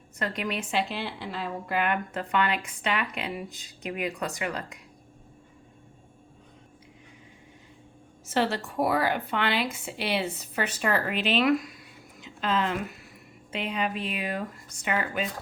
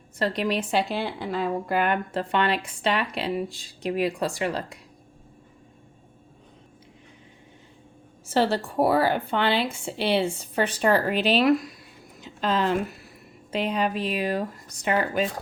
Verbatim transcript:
So give me a second and I will grab the phonics stack and give you a closer look. So the core of phonics is for start reading. Um, they have you start with